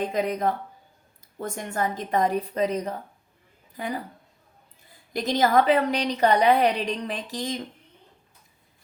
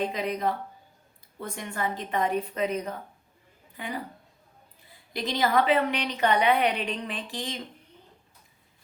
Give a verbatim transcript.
करेगा, उस इंसान की तारीफ करेगा, है ना। लेकिन यहाँ पे हमने निकाला है रीडिंग में कि